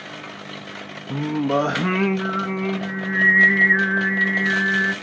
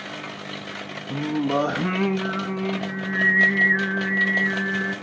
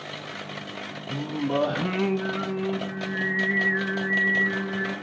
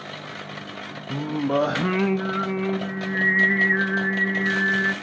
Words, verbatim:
(no speech)